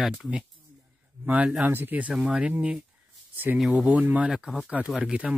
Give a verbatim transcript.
yaaddume maal dhaamsi keessa maal inni sini woboon maal akka fakkaatu argitan